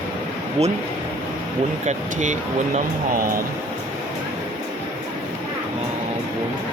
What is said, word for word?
วุ้นวุ้นกะทิวุ้นน้ำหอมวุ้น